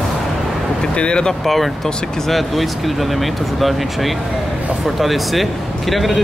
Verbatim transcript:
Coqueteleira da Power. Então se quiser dois quilos de alimento, ajudar a gente aí a fortalecer. Queria agradecer